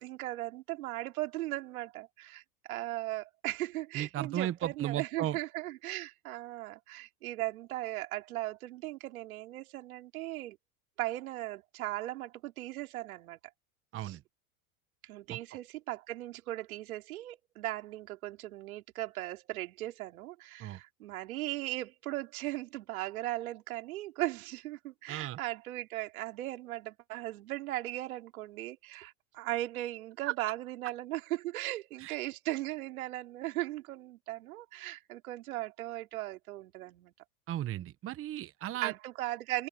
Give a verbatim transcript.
ఇంకదంతా మాడిపోతుందనమాట. ఆహ్, నేను చెప్పాను మీకర్థమైపోతుంది గదా! మొత్తం. ఆ! ఇదంతా అట్లా అవుతుంటే ఇంక నేనేం జేశానంటే, పైన చాలా మటుకు తీసేసాననమాట. అవునండి. హ్మ్. మొత్తం. తీసేసి పక్క నుంచి కూడా తీసేసి, దాన్ని ఇంక కొంచెం నీట్‌గా ప స్ప్రెడ్ చేశాను. ఓహ్! మరీ ఎప్పుడొచ్చేంత బాగా రాలేదు కానీ, కొంచెం ఆ! అటు ఇటు అయింది. అదే అనమాట మా హస్బెండ్ అడిగారనుకోండి, ఆయన ఇంకా బాగా తినాలన్న ఇంకా ఇష్టంగా తినాలని అనుకుంటాను. అది కొంచెం అటో ఇటో అవుతూ ఉంటదనమాట. అవునండి. మరి అలా అటు కాదు కానీ,